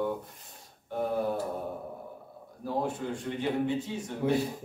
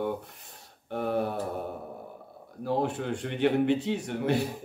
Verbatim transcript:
Euh, non, je, je vais dire une bêtise, oui. mais...